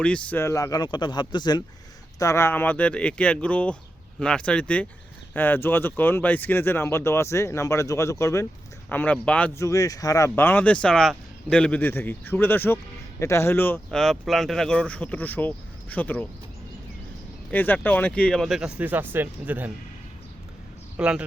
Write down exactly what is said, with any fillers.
মরিচ লাগানোর কথা ভাবতেছেন তারা আমাদের একে অ্যাগ্রো নার্সারিতে যোগাযোগ করুন বা স্ক্রিনে যে নাম্বার দেওয়া আছে নাম্বারে যোগাযোগ করবেন। আমরা বাস যুগে সারা বাংলাদেশ ছাড়া ডেলিভারি দিয়ে থাকি। সুপ্রিয় দর্শক, এটা হলো প্লান্টেন অ্যাগ্রোর সতেরোশো সতেরো। এই জাতটা অনেকেই আমাদের কাছ থেকে চাচ্ছেন যে ধ্যান প্লান্টেন